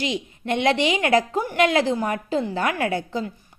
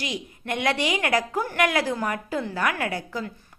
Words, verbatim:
வெற்றி. நல்லதே நடக்கும், நல்லது மட்டும்தான் நடக்கும்.